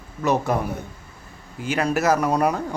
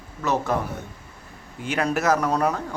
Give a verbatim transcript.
Block ആവുന്നത്. ഈ രണ്ട് കാരണം കൊണ്ടാണ്